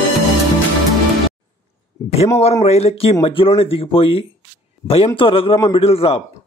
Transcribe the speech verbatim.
భీమవరం రైలెక్కి మధ్యలోనే దిగిపోయి భయంతో రఘురామ మిడిల్ డ్రాప్.